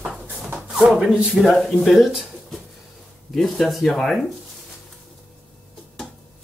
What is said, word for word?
So, bin ich wieder im Bild. Gehe ich das hier rein.